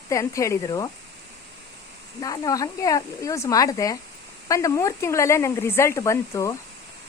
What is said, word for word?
ಅಂತ ಹೇಳಿದರು. ನಾನು ಹಾಗೆ ಯೂಸ್ ಮಾಡಿದೆ. ಒಂದು ಮೂರು ತಿಂಗಳಲ್ಲೇ ನಂಗೆ ರಿಸಲ್ಟ್ ಬಂತು.